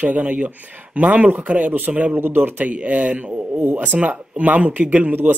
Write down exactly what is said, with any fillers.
sheeganayo maamulka kale ee Dhuusamareeb lagu doortay ee asna maamulkii galmudug